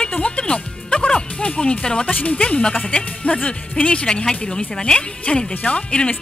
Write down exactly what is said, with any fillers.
ないと思ってるの。だから香港に行ったら私に全部任せて。まずペニンシュラに入ってるお店はね、シャネルでしょ、エルメス